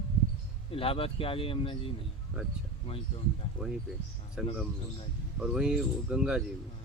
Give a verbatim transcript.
इलाहाबाद के आगे यमुना जी नहीं। अच्छा, वहीं पे उनका, वहीं पे संगम, और वहीं गंगा जी में।